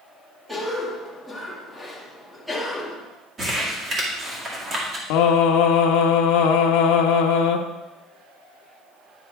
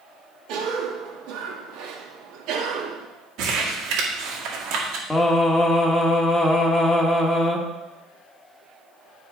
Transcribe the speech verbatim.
Ah